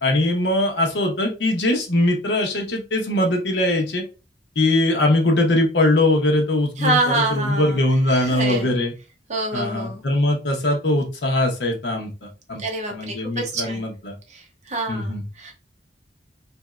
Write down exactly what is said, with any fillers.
आणि मग असं होतं, की जे मित्र असायचे तेच मदतीला यायचे, की आम्ही कुठेतरी पडलो वगैरे तर उचलून हां, परत हां, रूमवर हां. घेऊन जाणं वगैरे. हो, हो, हां, हां. हो. तर मग तसा तो उत्साह असायचा आमचा, अरे आमचा बापरे! म्हणजे खूपच छान. मित्रांमधला. हं, हां. हं.